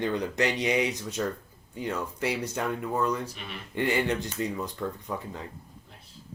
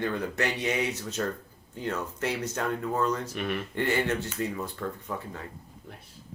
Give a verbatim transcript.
there were the beignets, which are, you know, famous down in New Orleans. Mm-hmm. And it ended up just being the most perfect fucking night.